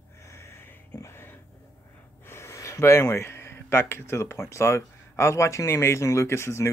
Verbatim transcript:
But anyway, back to the point. So I was watching The Amazing Lucas's new